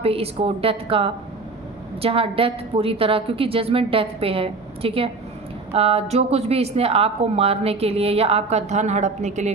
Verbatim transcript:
पे इसको डेथ का, जहाँ डेथ पूरी तरह, क्योंकि जजमेंट डेथ पे है, ठीक है। जो कुछ भी इसने आपको मारने के लिए या आपका धन हड़पने के लिए